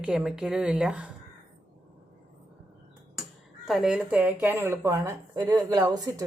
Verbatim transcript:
കെമിക്കലും ഇല്ല. തലയിൽ തേക്കാൻ എളുപ്പമാണ്. ഒരു ഗ്ലൗസ് ഇട്ട്